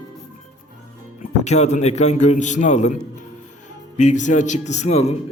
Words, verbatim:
Bu kağıdın ekran görüntüsünü alın. Bilgisayar çıktısını alın.